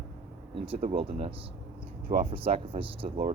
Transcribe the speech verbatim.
into the wilderness to offer sacrifices to the Lord